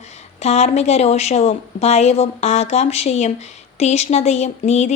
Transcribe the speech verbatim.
ധാർമ്മിക രോഷവും ഭയവും ആകാംക്ഷയും തീഷ്ണതയും നീതി